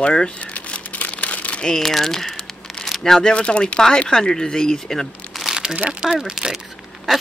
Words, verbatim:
And now there was only five hundred of these in a, is that five or six? That's